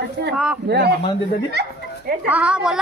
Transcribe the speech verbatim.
हाँ हाँ बोलो।